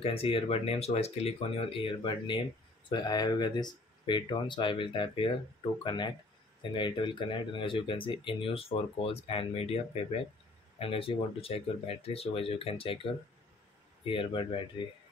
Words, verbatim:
You can see earbud name, so I click on your earbud name. So I have this Paytone, so I will tap here to connect. Then it will connect, and as you can see, in use for calls and media playback. And as you want to check your battery, so as you can check your earbud battery.